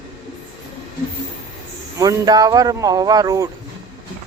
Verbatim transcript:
Mundawar Mahua road.